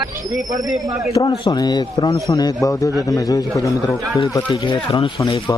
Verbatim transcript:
ત્રણસો ને એક ત્રણસો ને એક ભાવ થયો છે. તમે જોઈ શકો છો મિત્રો, પીળી પત્તી છે ત્રણસો ને એક ભાવ.